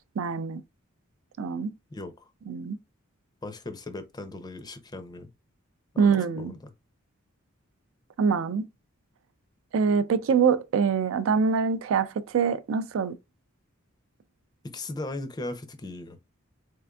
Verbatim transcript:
Mermi. Tamam. Yok. Hmm. Başka bir sebepten dolayı ışık yanmıyor. Artık Hmm, orada. tamam. Ee, peki bu e, adamların kıyafeti nasıl? İkisi de aynı kıyafeti giyiyor.